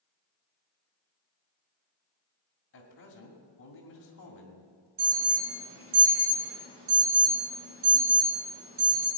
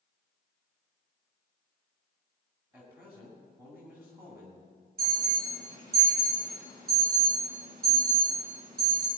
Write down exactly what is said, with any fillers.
At present, only Missus Coleman.